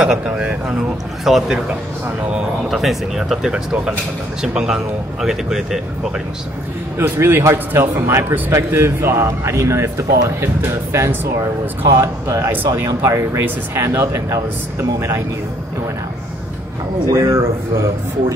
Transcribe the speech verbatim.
なかったので、あの触ってるか、あのまたフェンスに当たってるかちょっと分からなかったので、審判があの上げてくれて分かりました。It was really hard to tell from my perspective. Um, I didn't know if the ball hit the fence or was caught, but I saw the umpire raise his hand up, and that was the moment I knew it went out. How aware of uh, forty